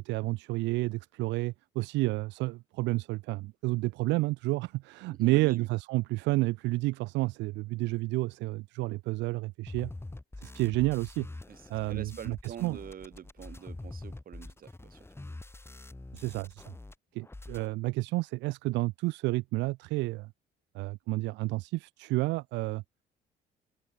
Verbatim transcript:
côté aventurier, d'explorer aussi, heu, sol problème sol enfin, résoudre des problèmes, hein, toujours, mais de façon plus fun et plus ludique. Forcément, c'est le but des jeux vidéo, c'est, heu, toujours les puzzles, réfléchir. C'est ce qui est génial aussi. Et ça te laisse Hem, pas le ma temps question de de pen de penser aux problèmes du taf, quoi, surtout. C'est ça, c'est ça. OK. Heu, ma question, c'est est-ce que dans tout ce rythme-là très, heu heu, comment dire? Intensif, tu as, heu